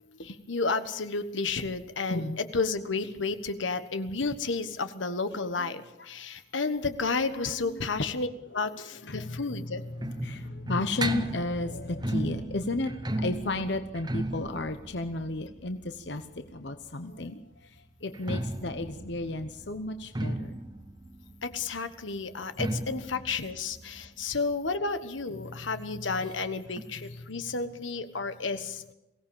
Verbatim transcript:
You absolutely should, and it was a great way to get a real taste of the local life. And the guide was so passionate about f- the food. Passion is the key, isn't it? I find it when people are genuinely enthusiastic about something, it makes the experience so much better. Exactly, uh, it's infectious. So, what about you? Have you done any big trip recently, or is